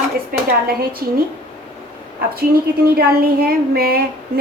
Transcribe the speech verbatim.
हम इस पे डाल रहे हैं चीनी। अब चीनी कितनी डालनी है मैं